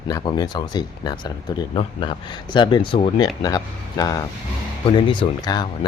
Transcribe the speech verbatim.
นะครับผมเน้นสองสี่นะครับสำหรับตัวเด่นเนาะนะครับสำหรับเด่นศูนย์เนี่ยนะครับอ่าผมเน้นที่ศูนย์เก้า